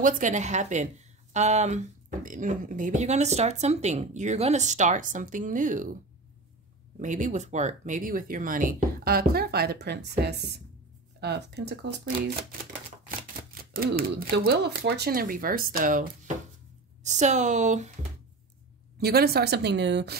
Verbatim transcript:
What's going to happen? Um, maybe you're going to start something. You're going to start something new. Maybe with work, maybe with your money. Uh, clarify the Princess of Pentacles, please. Ooh, the Wheel of Fortune in reverse, though. So you're going to start something new.